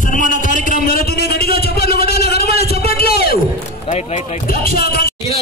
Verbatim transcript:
సన్మాన కార్యక్రమం జరుగుతుంది. గట్టిగా చప్పట్లు కొట్టాలి, గట్టిగా చప్పట్లు. Right right right.